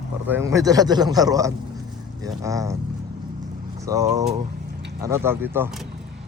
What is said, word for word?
Para tayong may dala-dalang laruan. Yan. So, ano tawag dito?